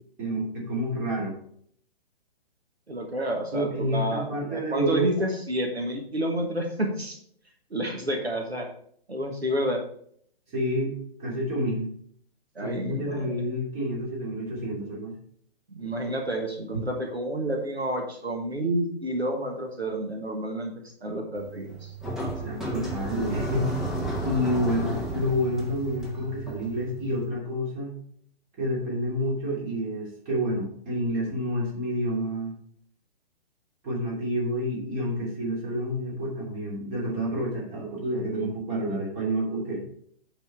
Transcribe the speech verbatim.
Es, es como raro. De lo que veo, o sea, Ok, tú y esta la, parte la- ¿cuánto de, dijiste? Siete mil kilómetros lejos de casa, algo así, ¿verdad? sí, casi ocho mil. Ay, Son mi siete madre. mil quinientos siete mil ochocientos algo así. Imagínate eso, encontrarte con un latino a ocho mil kilómetros de donde normalmente están los latinos. Exacto, estaba muy lejos. Y bueno, lo bueno también es como que se habla inglés. Y otra cosa que depende mucho y es que, bueno, el inglés no es mi idioma pues nativo y, y aunque sí lo sé hablar muy bien, pues también de tratar de aprovechar cada oportunidad que tengo pues, para hablar español porque